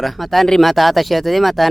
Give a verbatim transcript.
మా తండ్రి మా తాత చేతది మా తండ్రి